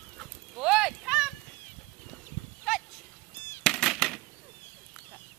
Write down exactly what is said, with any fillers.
Good. Come. Touch.